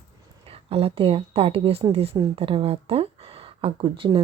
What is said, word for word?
అలా తాటి పీసను తీసిన తర్వాత ఆ గుజ్జున